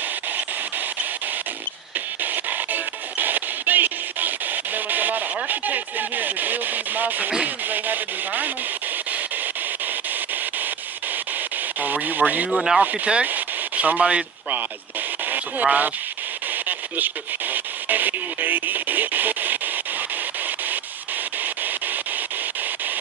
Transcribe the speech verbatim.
There was a lot of architects in here to build these mausoleums. They had to design them. Well, were you were you an architect? Somebody surprised. Surprised. Description. Anyway, it